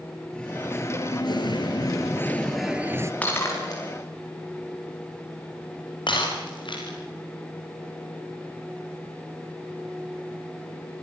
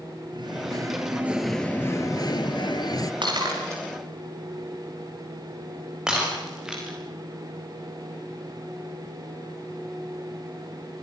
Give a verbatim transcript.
(no speech)